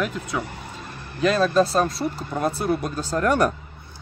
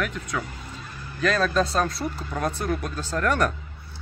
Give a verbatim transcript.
Знаете в чем? Я иногда сам в шутку провоцирую Багдасаряна